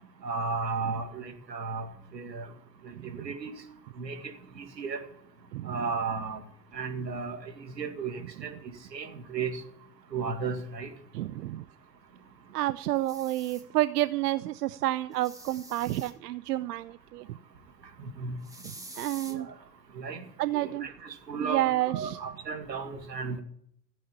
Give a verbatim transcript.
uh, like uh, uh, like the abilities make it easier uh, and uh, easier to extend the same grace to others, right? Absolutely. Forgiveness is a sign of compassion and humanity. Mhm. And Yeah, life another, life is full of uh, yes, ups and downs, and